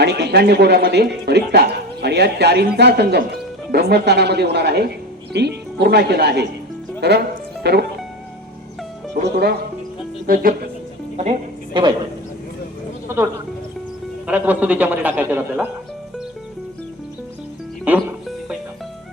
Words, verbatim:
आणि ईशान्य कोऱ्यामध्ये रिक्ता आणि या चारींचा संगम ब्रह्मस्थानामध्ये होणार आहे ती पूर्णाशिला आहे. तर सर्व थोडं थोडं ठेवायचं, बऱ्याच वस्तू त्याच्यामध्ये टाकायच्या आपल्याला.